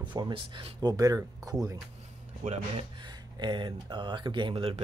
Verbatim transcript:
performance, well, better cooling, what I meant, and uh, I could gain a little bit